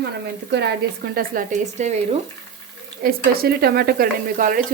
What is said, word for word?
మనం మెంతికూర యాడ్ చేసుకుంటే అసలు ఆ టేస్టే వేరు. ఎస్పెషల్లీ టమాటో కూర నేను మీకు ఆల్రెడీ